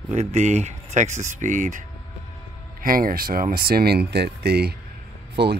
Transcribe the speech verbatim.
with the Texas Speed hanger, so I'm assuming that the full